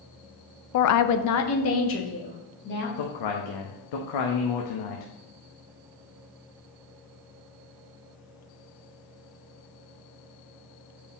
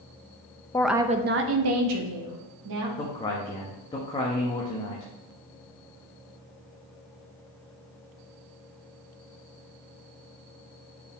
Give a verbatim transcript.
or I would not endanger you. Now? Don't cry again. Don't cry anymore tonight.